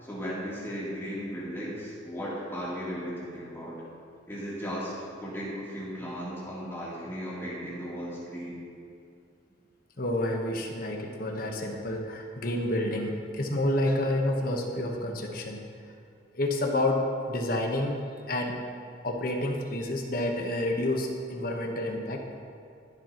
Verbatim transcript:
So when we say green buildings, what are we really thinking about? Is it just putting a few plants on the balcony or painting the walls green? Oh, I wish like it were that simple. Green building is more like a you know philosophy of construction. It's about designing and operating spaces that uh, reduce environmental impact.